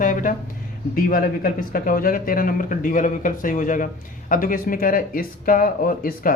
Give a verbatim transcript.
है बेटा, डी वाला विकल्प इसका क्या हो जाएगा, तेरह नंबर का डी वाला विकल्प सही हो जाएगा। अब देखो इसमें कह रहा है इसका और इसका